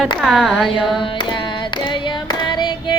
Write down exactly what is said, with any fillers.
થાય.